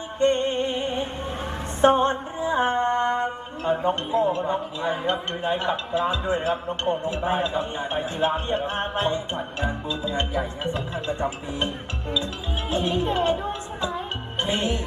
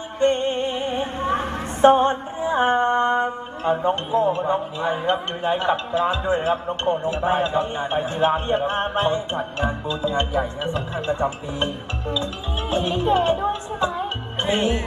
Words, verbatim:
สอนรักน้องโก้น้องไทยครับอยู่ไหนกับร้านด้วยครับน้องโก้น้องไทยครับไปที่ร้านเรียกมาเขาจัดงานบุญงานใหญ่งานสำคัญประจำปีมีลิเกด้วยใช่ไหมมี